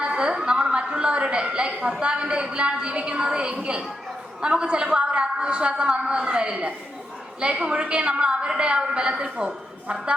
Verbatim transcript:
നമ്മൾ മറ്റുള്ളവരുടെ ലൈക്ക് ഭർത്താവിൻ്റെ ഇതിലാണ് ജീവിക്കുന്നത് എങ്കിൽ നമുക്ക് ചിലപ്പോൾ ആ ഒരു ആത്മവിശ്വാസം വന്നു എന്ന് വരില്ല. ലൈഫ് മുഴുക്കെ നമ്മൾ അവരുടെ ആ ഒരു ബലത്തിൽ പോകും. ഭർത്താവ്